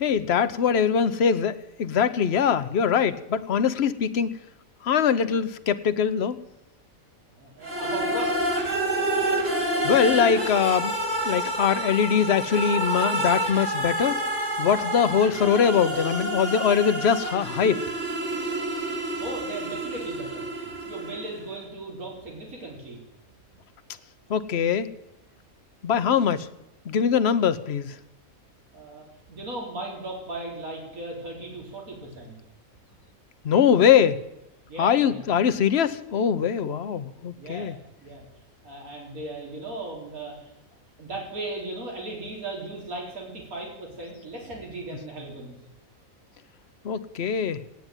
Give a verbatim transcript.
Hey, that's what everyone says. Exactly, yeah, you're right. But honestly speaking, I'm a little skeptical though. Well, like, uh, like are L E Ds actually ma- that much better? What's the whole furore about them? I mean, or, the, or is it just hy- hype? Oh, they're definitely better. Your bill is going to drop significantly. Okay, by how much? Give me the numbers, please. Uh, you know, mine dropped by like uh, thirty to forty percent. No way. Are Yeah, you are you serious? Oh way, wow. yeah, Okay. yeah. Uh, and they are, you know, uh, that way, you know, L E Ds are used like seventy-five percent less energy than halogens. Okay.